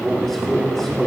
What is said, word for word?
Super, super.